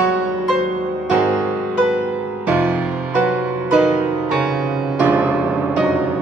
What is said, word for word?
(no speech)